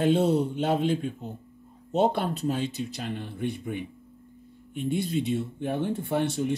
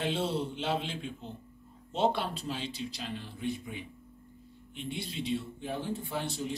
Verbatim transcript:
Hello lovely people, welcome to my YouTube channel Rich Brain. In this video we are going to find solutions